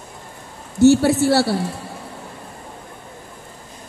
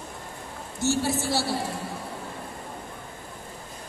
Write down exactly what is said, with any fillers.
Dipersilakan.